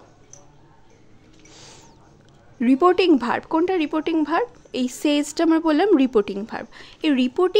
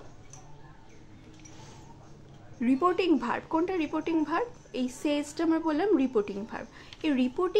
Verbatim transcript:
Reporting verb, কোনটা reporting verb? এই সেজটা আমরা বললাম রিপোর্টিং ভার্ব। এই রিপোর্টিং